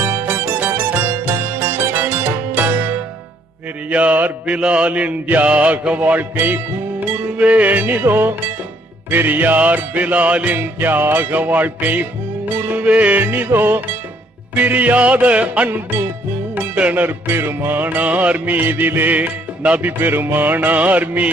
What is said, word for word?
பெரியார் பிலாலின் தியாக வாழ்க்கை கூறுவேனிதோ, பெரியார் பிலாலின் தியாக வாழ்க்கை கூறுவேனிதோ, பிரியாத அன்பு பூண்டனர் பெருமானார் மீதிலே, நபி பெருமானார் மீ